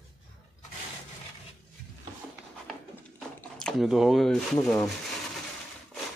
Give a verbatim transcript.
ये तो हो गया इसमें काम।